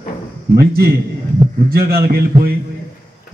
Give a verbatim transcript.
మంచి ఉద్యోగాలకు వెళ్ళిపోయి